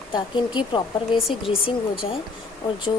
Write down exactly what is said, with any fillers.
ताकि इनकी proper way से ग्रीसिंग हो जाए और जो